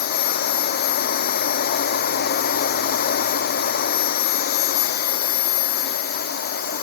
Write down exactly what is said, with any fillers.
(no speech)